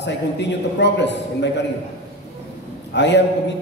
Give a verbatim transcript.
As I continue to progress in my career, I am committed